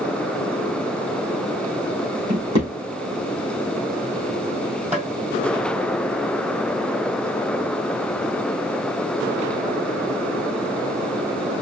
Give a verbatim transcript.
(no speech)